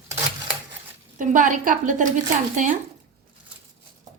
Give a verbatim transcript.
तुम्ही बारीक कापलं तर बी चालतंय. हा